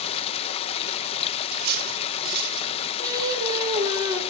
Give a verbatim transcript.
(no speech)